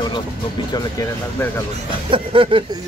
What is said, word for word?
Los, los bichos le quieren dar verga a los tacos.